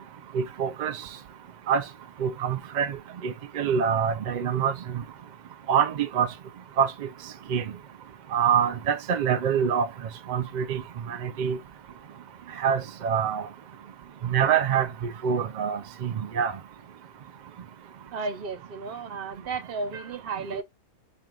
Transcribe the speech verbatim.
It focuses us to confront ethical uh, dilemmas and on the cosmic, cosmic scale. Uh, that's a level of responsibility humanity has uh, never had before uh, seen. Yeah, Uh, yes, you know, uh, that uh, really highlights